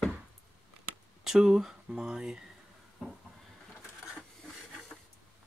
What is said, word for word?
to my